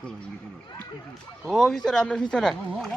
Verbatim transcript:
ও ভিতরে আপনার ভিতরে